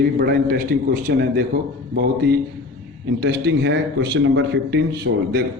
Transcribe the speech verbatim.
ये भी बड़ा इंटरेस्टिंग क्वेश्चन है, देखो बहुत ही इंटरेस्टिंग है। Question number fifteen solve. देखो